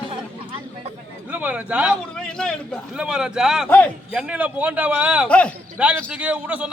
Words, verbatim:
இல்ல மகாராஜா என்ன எடுப்ப இல்ல மகாராஜா எண்ணெயில போண்டவ வேகத்துக்கு உட சொன்ன